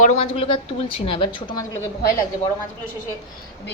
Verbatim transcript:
বড় মাছগুলোকে তুলছি না, এবার ছোটো মাছগুলোকে ভয় লাগছে, বড় মাছগুলো শেষে